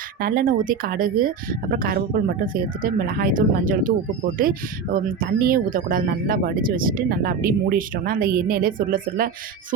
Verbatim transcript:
நல்லெண்ணெய் ஊற்றி கடுகு அப்புறம் கருவேப்பிலை மட்டும் சேர்த்துட்டு மிளகாய்த்தூள் மஞ்சள் தூள் உப்பு போட்டு தண்ணியே ஊற்றக்கூடாது, நல்லா வடித்து வச்சுட்டு நல்லா அப்படியே மூடி வச்சிட்டோம்னா அந்த எண்ணெயிலே சுருள சுருள